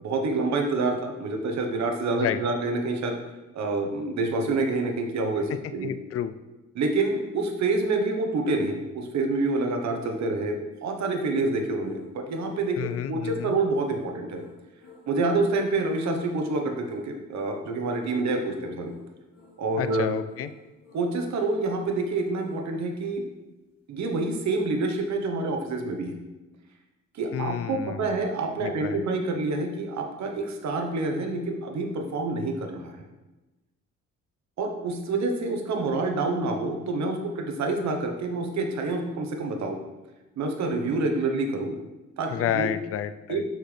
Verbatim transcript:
बहुत ही लंबा इंतज़ार था। मुझे लगता है शायद विराट से ज़्यादा राइट। इंतज़ार कहीं न कहीं शायद अ, देशवासियों ने कहीं न कहीं किया होगा इस चीज़ के लिए। ट्रू। लेकिन उस फ़ेज़ में भी वो टूटे नहीं, उस फ़ेज़ में भी वो लगातार चलते रहे। बहुत सारे फेलियर्स देखे उन्होंने, बट यहाँ पे देखिए हुँ, हुँ, हुँ, कोचेज़ का हुँ। रोल बहुत इम्पोर्टेंट है। मुझे याद है उस टाइम पे रवि शास्त्री कोच हुआ करते थे उनके अ, जो कि हमारे टीम इंडिया के कोच थे सॉरी। और अच्छा, ओके। कोचेज़ का रोल यहाँ पे देखिए इतना इम्पोर्टेंट है कि ये वही सेम लीडरशिप है जो हमारे ऑफ़िसेज़ में भी है, कि आपको पता है, हुँ, आपने ये तो है। आइडेंटिफ़ाई कर लिया है कि आपका एक स्टार प्लेयर है लेकिन अभी परफ़ॉर्म नहीं कर रहा है। और उस वजह से उसका मोरल डाउन ना हो, तो मैं उसको क्रिटिसाइज़ ना करके मैं उसकी अच्छाइयाँ उसको कम से कम बताऊँ। मैं उसका रिव्यू रेगुलरली करूँ, ताकि वो राइट, राइट, राइट। एक